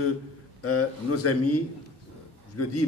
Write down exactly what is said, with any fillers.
Euh, nos amis, je le dis,